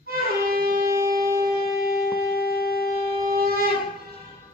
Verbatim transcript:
(no speech)